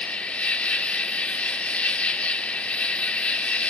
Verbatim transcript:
(no speech)